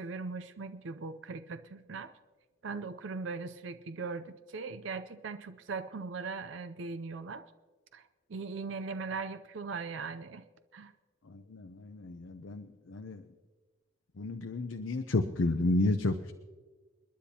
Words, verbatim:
severim, hoşuma gidiyor bu karikatürler. Ben de okurum böyle sürekli gördükçe. Gerçekten çok güzel konulara e, değiniyorlar. İyi iğnelemeler yapıyorlar yani. Aynen aynen ya, ben hani bunu görünce niye çok güldüm, niye çok